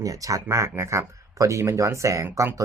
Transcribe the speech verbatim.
เนี่ยชัดมากนะครับพอดีมันย้อนแสงกล้องตัว